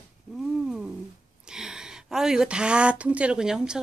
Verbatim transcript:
음. 아유, 이거 다 통째로 그냥 훔쳐